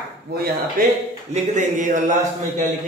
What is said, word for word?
वो यहाँ पे लिख देंगे और लास्ट में क्या लिखेंगे